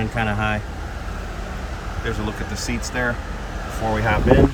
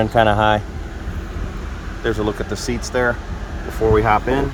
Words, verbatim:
kind of high. There's a look at the seats there before we hop in.